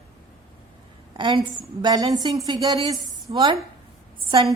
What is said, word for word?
And balancing figure is what? Sun